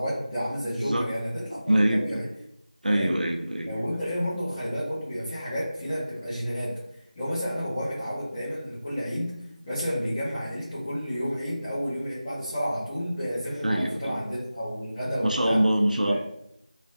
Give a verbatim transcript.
مواد عامله زي الجوكر، بالظبط. يعني هتطلع بره ايوه جامد قوي. ايوه ايوه ايوه. وانت غير برضه خلي بالك برضه بيبقى في حاجات فينا بتبقى جينات. لو مثلا انا بابايا متعود دايما كل عيد مثلا بيجمع عيلته كل يوم عيد، اول يوم عيد بعد الصلاه على طول بيعزمهم على ايوه الفطار ايوه. عندنا او الغدا ما شاء والعشاء. الله ما شاء الله.